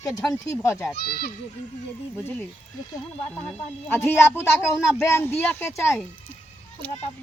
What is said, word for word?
के झंठी भ जाते बुझली। धिया पुता कहूना बयान दिया के चाही।